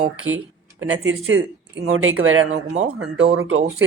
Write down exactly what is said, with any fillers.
നോക്കി പിന്നെ തിരിച്ച് ഇങ്ങോട്ടേക്ക് വരാൻ നോക്കുമ്പോൾ ഡോറ് ക്ലോസ്